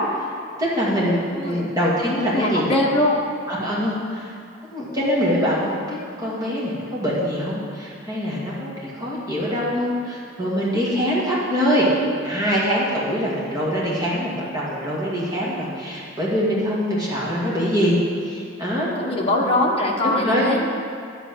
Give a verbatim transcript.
Tức là mình, ừm, đầu tháng là cái Ngày một gì? đêm luôn. Ờ, ờ, ưm, cho nên mình mới bảo là "Cái con bé này nó có bệnh gì hông? Hay là nó có bị khó chịu ở đâu hông?" Rồi mình đi khám khắp nơi, hai tháng tuổi là mình lôi nó đi khám rồi, bắt đầu mình lôi nó đi khám rồi, bởi vì mình không mình sợ là nó bị gì. Đó. Cũng nhiều bối rối, tại lại con Đúng lại như rồi. thế.